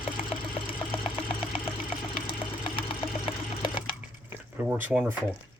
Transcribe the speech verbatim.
It works wonderful.